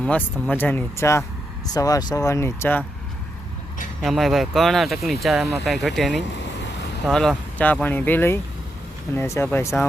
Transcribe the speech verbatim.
મસ્ત મજાની ચા, સવાર સવારની ચા, એમાં ભાઈ કર્ણાટકની ચા, એમાં કાંઈ ઘટે નહીં. તો હાલો ચા પાણી પી લઈ અને છે ભાઈ સા